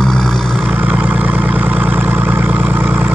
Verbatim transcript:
(no speech)